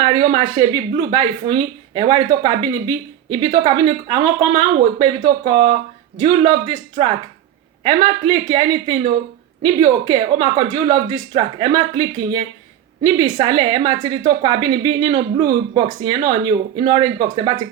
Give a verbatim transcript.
máa rí ó máa ṣe bí blue báyìí fún yín ẹ wá rí tó kọ Abínibí ibi tó kọ Abínibí àwọn kan máa ń wò pé ibi tó kọ do you love this track ẹ má click anything o níbi òkè ó máa kọ do you love this track ẹ má click yẹn níbi ìsàlẹ̀ ẹ má ti rí tó kọ Abínibí nínú blue box yẹn náà ni o inú orange box tẹ́ bá ti